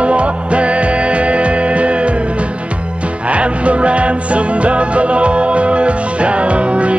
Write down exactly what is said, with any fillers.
I walked there, and the ransomed of the Lord shall reign.